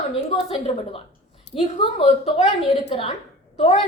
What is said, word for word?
அவன் எங்கோ சென்று விடுவான். இங்கும் ஒரு தோழன் இருக்கிறான். தோழன்